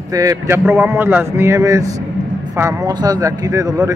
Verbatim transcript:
Este, ya probamos las nieves famosas de aquí de Dolores